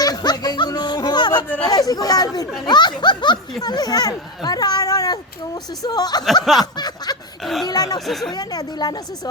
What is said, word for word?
Lagay mo na umabot. Lagay si Kuya Alvin. Ano yan? Para ano, yung suso. Yung dila ng suso yan eh. Dila ng suso.